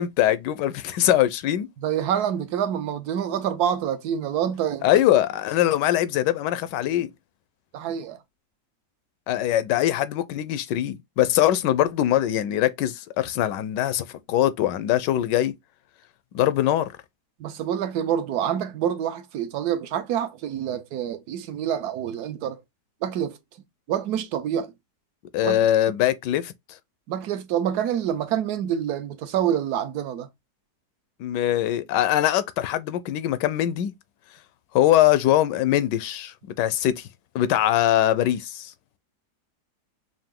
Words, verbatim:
بتاع الجوفر في تسعة وعشرين. زي هالاند كده لما مدينه لغايه اربعة وتلاتين، اللي هو انت انت ايوه، انا لو معايا لعيب زي ده بامانه اخاف عليه. ده حقيقه. آه، يعني ده اي حد ممكن يجي يشتريه، بس ارسنال برضو ما يعني ركز، ارسنال عندها صفقات وعندها شغل جاي ضرب نار. بس بقول لك ايه، برضو عندك برضو واحد في ايطاليا مش عارف يلعب في ال... في في اي سي ميلان او الانتر، باك ليفت، واد مش طبيعي. واد آه باك ليفت. باك ليفت، هو مكان ال- مكان مندي المتسول اللي عندنا ده. م... انا اكتر حد ممكن يجي مكان مندي هو جواو مينديش بتاع السيتي بتاع باريس.